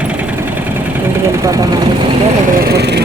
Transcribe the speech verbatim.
ఇంటికి వెళ్ళిపోదామని రెడీ అయిపోతున్నాం.